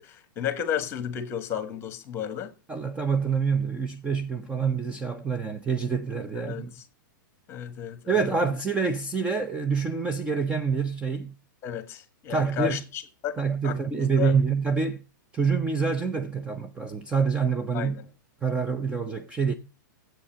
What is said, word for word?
E ne kadar sürdü peki o salgın dostum bu arada? Allah tam hatırlamıyorum da üç beş gün falan bizi şey yaptılar yani tecrit ettilerdi yani. Evet. Evet, evet, Evet, anladım. artısıyla eksisiyle e, düşünülmesi gereken bir şey. Evet. Yani Takdir, karşılaşırsak takdir tabii aklımızda ebeveynin. Tabii çocuğun mizacını da dikkate almak lazım. Sadece anne babanın aynen. kararı ile olacak bir şey değil.